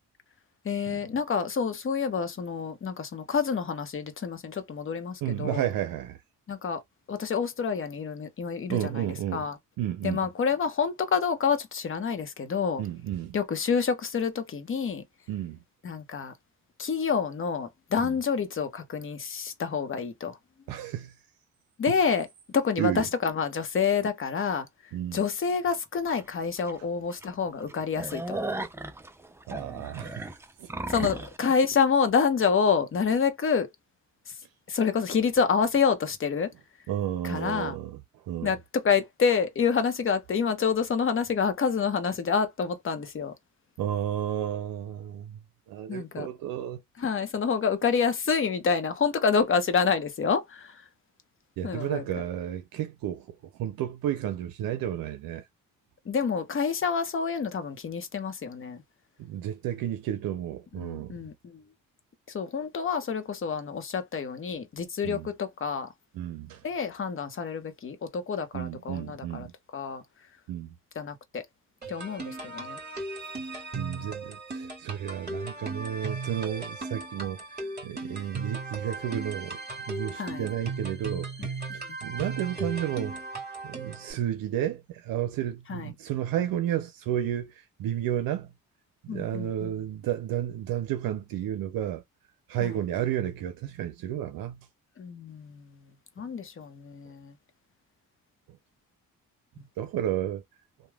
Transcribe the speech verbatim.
えー、なんかそう、そういえばそのなんかその数の話ですみません、ちょっと戻りますうん、はけど、いはいはい。なんか私オーストラリアにいる今いうんうるじゃないですんうん。か。うんうでまあん。これは本当かどうかはちょっと知らないですけど、うんうん。よく就職するときにうん。なんか企業のうん。男女率を確認した方がいいと。で特に私うん。とかはまあ女性だからうん。女性が少ない会社を応募した方が受かりやすいと。その会社も男女をなるべくそれこそ比率を合わせようとしてるうからん。うん。だとか言っていう話があって、今ちょうどその話が数の話であっと思ったんですよ。ああ、なるほなんか、ど。はい、その方が受かりやすいみたいな、本当かどうかは知らないですよ。いや、でもなんか、でもなんか、結構ほ本当っぽい感じもしないでもないね。でも会社はそういうの多分気にしてますよね。絶対気にしてると思う。うん。うんうん。そう、本当はそれこそあのおっしゃったように実うん。力とかうん。で判断されるべき、男だからとうん。うん。か女だからうん。とかうん。じゃなくてって思うんですけどね。うん、ぜそれはなんかね、そのさっきの、えー医学部の入はい。試じゃないけれど、なんでもかんでも数字で合わせる、はい。その背後にはそういう微妙なあうんうんうん。のだだ男女間っていうのが背後はい。にあるような気は確かにするわな。うーん。なんでしょうね。だから